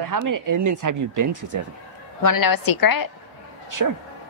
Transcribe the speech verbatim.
How many inmates have you been to, Tiffany? Want to know a secret? Sure.